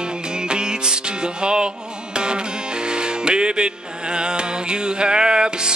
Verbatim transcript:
beats to the heart. Maybe now you have a